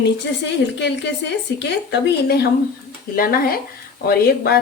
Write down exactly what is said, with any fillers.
नीचे से हल्के हल्के से सिके तभी इन्हें हम हिलाना है। और एक बार